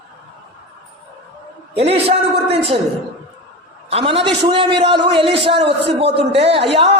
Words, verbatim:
ఎలీషాను గుర్తించండి. ఆ మనది షూనేమీరాలు ఎలీషాను వచ్చి పోతుంటే, అయ్యా